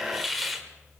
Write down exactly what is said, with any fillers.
(no speech)